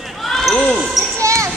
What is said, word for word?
Ooh.